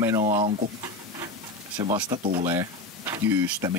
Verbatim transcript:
Menoa on, kun se vasta tulee jyystäminen.